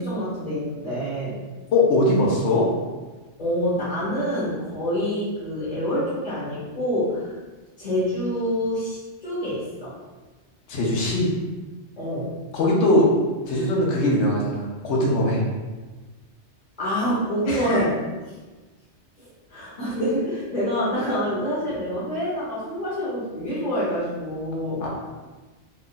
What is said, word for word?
일정 같은 데 있는데, 어, 어디 봤어? 어, 나는 거의 그 애월 쪽이 아니고 제주시 쪽에 있어. 제주시? 어. 거기 또, 제주도는 그게 유명하잖아. 고등어회. 아, 고등어회. 아, 내, 내가, 나 사실 내가 회에다가 손 마시는 거 되게 좋아해가지고.